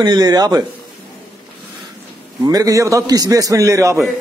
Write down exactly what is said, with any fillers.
नहीं ले रहे आप? मेरे को ये बताओ किस बेस पे नहीं ले रहे हो आप?